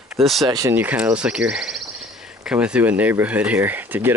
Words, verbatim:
This section, you kind of looks like you're coming through a neighborhood here to get